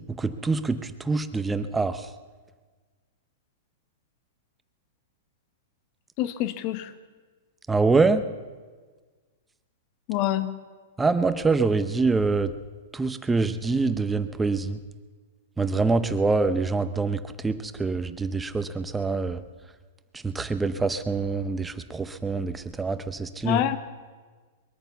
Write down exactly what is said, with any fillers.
Ou que tout ce que tu touches devienne art. Tout ce que je touche. Ah ouais? Ouais. Ah, moi, tu vois, j'aurais dit euh, tout ce que je dis devienne poésie. Moi, vraiment, tu vois, les gens adorent m'écouter parce que je dis des choses comme ça, euh, d'une très belle façon, des choses profondes, et cetera. Tu vois, c'est stylé. Ouais.